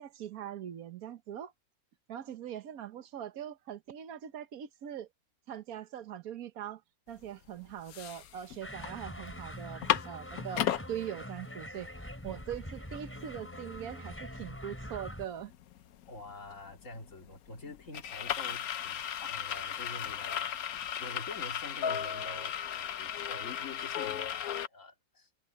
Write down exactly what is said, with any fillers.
下其他语言这样子咯。然后其实也是蛮不错的，就很幸运啊，就在第一次参加社团就遇到那些很好的呃学长，然后很好的呃那个队友这样子，所以我这一次第一次的经验还是挺不错的。哇，这样子我我其实听起来都挺棒的，就是你的我我觉得你的身边的人都不错，尤尤其是你的呃